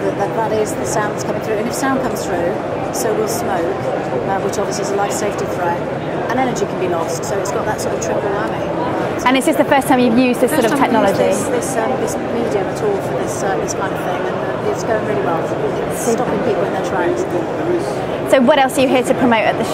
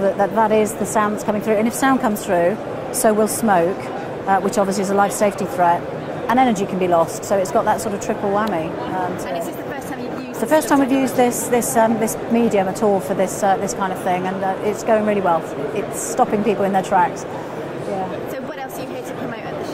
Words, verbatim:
That, that, that is the sound that's coming through. And if sound comes through, so will smoke, uh, which obviously is a life safety threat. And energy can be lost, so it's got that sort of triple whammy. Um, and is this the first time you've used this sort of technology? This this, um, this medium at all for this uh, this kind of thing, and uh, it's going really well. It's stopping people in their tracks. So what else are you here to promote at the show?